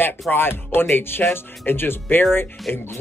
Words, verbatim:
that pride on their chest and just bear it and